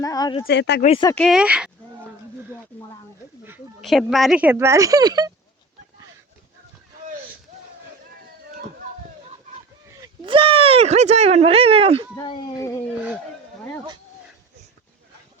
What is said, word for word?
अरू चाहिँ यता गइसके खेतबारी खेतबारी जय खोइ जय भन्नु भयो